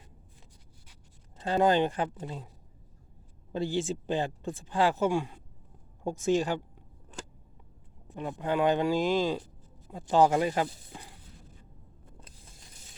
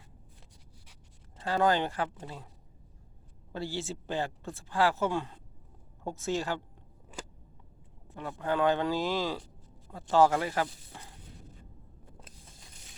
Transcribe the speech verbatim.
ห้าน้อยไหมครับวันนี้วันที่ยี่สิบแปดพฤษภาคมหกสี่ครับสำหรับห้าน้อยวันนี้มาต่อกันเลยครับ